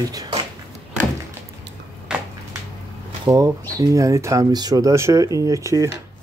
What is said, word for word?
خب این یعنی تمیز شده شه. این یکی